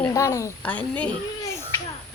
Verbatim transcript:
എന്താണ്